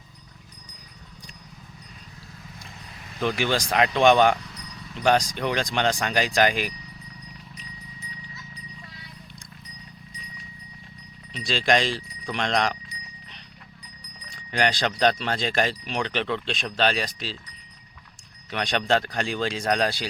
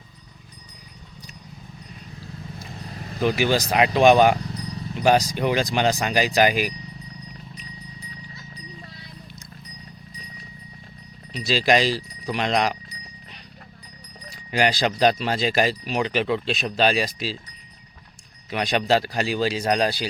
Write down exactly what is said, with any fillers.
तो दिवस आठवावा, बस एवढंच मला सांगायचं आहे. जे काही तुम्हाला या शब्दात माझे काही मोडके टोटके शब्द आले असतील किंवा शब्दात खाली वरी झाला असेल